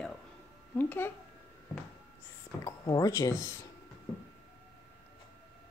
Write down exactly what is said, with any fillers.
Okay. It's gorgeous.